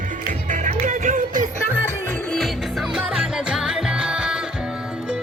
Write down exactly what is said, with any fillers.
చూపిస్తాది సంబరాల జాడ